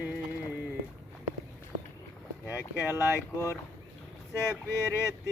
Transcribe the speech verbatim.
খেলায় করছে প্রীতি